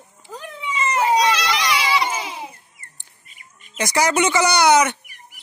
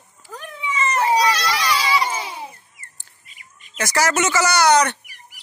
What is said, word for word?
Sky blue colour.